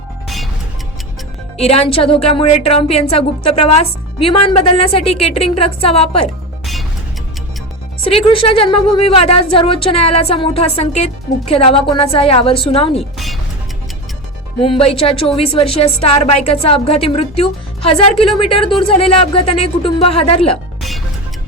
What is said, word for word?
इराणच्या धोक्यामुळे ट्रम्प यांचा गुप्त प्रवास, विमान बदलण्यासाठी केटरिंग ट्रक्सचा वापर. श्रीकृष्ण जन्मभूमी वादात सर्वोच्च न्यायालयाचा मोठा संकेत, मुख्य दावा कोणाचा यावर सुनावणी. मुंबईच्या चोवीस वर्षीय स्टार बायकरचा अपघाती मृत्यू, हजार किलोमीटर दूर झालेल्या अपघाताने कुटुंब हादरलं.